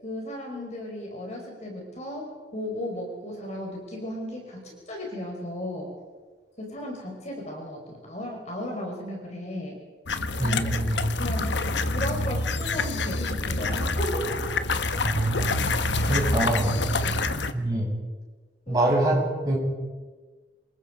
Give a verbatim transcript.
그 사람들이 어렸을 때부터 보고 먹고 자라고 느끼고 한 게 다 축적이 되어서 그 사람 자체에서 나오는 어떤 아우라, 아우라라고 생각을 해. 그냥 그런 걸 생각이 되게 들더라. 그러니까 이 말을 한 그